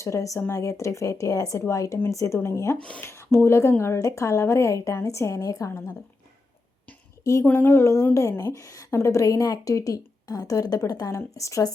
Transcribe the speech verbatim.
Phosphorus, omega three fatty acid, vitamin C തുടങ്ങിയ മൂലകങ്ങളുടെ കലവറയായിട്ടാണ് ചേനയെ കാണുന്നത്. ഈ ഗുണങ്ങളുള്ളതുകൊണ്ട് തന്നെ നമ്മുടെ ബ്രെയിൻ ആക്ടിവിറ്റി ത്വരിതപ്പെടുത്താനും സ്ട്രെസ്